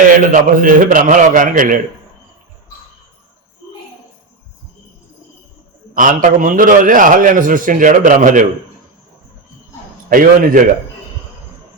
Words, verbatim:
ఏళ్ళు తపస్సు చేసి బ్రహ్మలోకానికి వెళ్ళాడు. అంతకు ముందు రోజే అహల్యను సృష్టించాడు బ్రహ్మదేవుడు అయోనిజగా.